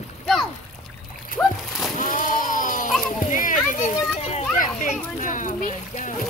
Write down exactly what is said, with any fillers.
Go. Oh, there it is. That big smile.